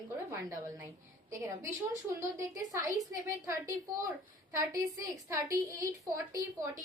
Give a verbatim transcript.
করে one double nine. দেখে নাও ভীষণ সুন্দর দেখতে। সাইজ নেবে thirty four, thirty six, thirty eight, forty, forty